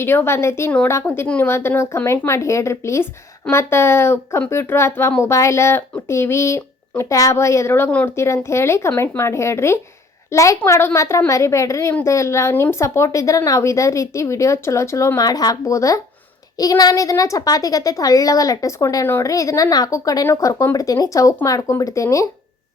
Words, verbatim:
Video ಬಂದೈತಿ ನೋಡಾಕೊಂತೀನಿ ನೀವು ಅದನ್ನು ಕಮೆಂಟ್ ಮಾಡಿ ಹೇಳ್ರಿ ಪ್ಲೀಸ್. ಮತ್ತು ಕಂಪ್ಯೂಟ್ರ್ ಅಥವಾ ಮೊಬೈಲ್ ಟಿ ವಿ ಟ್ಯಾಬ್ ಎದ್ರೊಳಗೆ ನೋಡ್ತೀರಂತ ಹೇಳಿ ಕಮೆಂಟ್ ಮಾಡಿ ಹೇಳ್ರಿ. ಲೈಕ್ ಮಾಡೋದು ಮಾತ್ರ ಮರಿಬೇಡ್ರಿ. ನಿಮ್ದು ಎಲ್ಲ ನಿಮ್ಮ ಸಪೋರ್ಟ್ ಇದ್ರೆ ನಾವು ಇದೇ ರೀತಿ ವಿಡಿಯೋ ಚಲೋ ಚಲೋ ಮಾಡಿ ಹಾಕ್ಬೋದು. ಈಗ ನಾನು ಇದನ್ನು ಚಪಾತಿ ಗತೆ ತಳ್ಳಗೆ ಲಟ್ಟಿಸ್ಕೊಂಡೆ ನೋಡ್ರಿ. ಇದನ್ನು ನಾಲ್ಕು ಕಡೆನೂ ಕರ್ಕೊಂಡ್ಬಿಡ್ತೀನಿ, ಚೌಕ್ ಮಾಡ್ಕೊಂಡ್ಬಿಡ್ತೀನಿ.